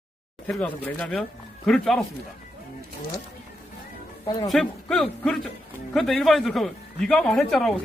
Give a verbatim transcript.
텔레비전 나서 왜냐면 그럴 줄 알았습니다. 왜? 그, 그럴 줄, 근데 일반인들 그 네가 말했잖아고